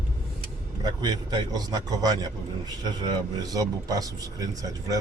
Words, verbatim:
Brakuje tutaj oznakowania, powiem szczerze, aby z obu pasów skręcać w lewo.